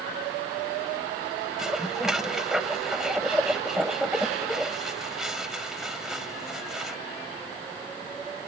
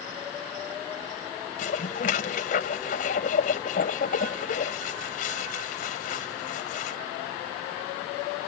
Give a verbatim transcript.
(no speech)